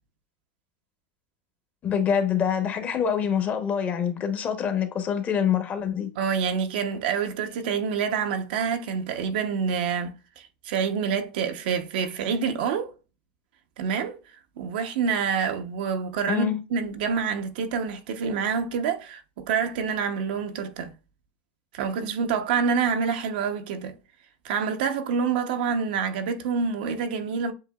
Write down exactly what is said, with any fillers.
بجد ده ده حاجة حلوة قوي، ما شاء الله، يعني بجد شاطرة انك وصلتي للمرحلة دي. اه يعني كانت اول تورتة عيد ميلاد عملتها كان تقريبا آه، في عيد ميلاد في في في عيد الام. تمام. واحنا و- وقررنا ان امم. احنا نتجمع عند تيتا ونحتفل معاها وكده. وقررت ان انا اعمل لهم تورته. فما كنتش متوقعه ان انا اعملها حلوه قوي كده. فعملتها فكلهم بقى طبعا عجبتهم وايه ده جميله.